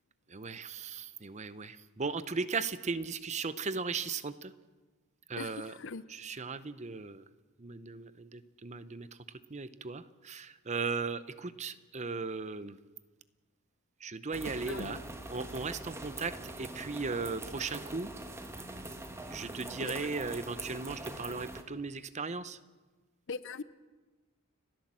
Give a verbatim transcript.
Et ouais, et ouais, ouais. Bon, en tous les cas, c'était une discussion très enrichissante. Euh, je suis ravi de, de, de, de, de m'être entretenu avec toi. Euh, écoute, euh, je dois y aller là. On, on reste en contact et puis euh, prochain coup, je te dirai euh, éventuellement, je te parlerai plutôt de mes expériences.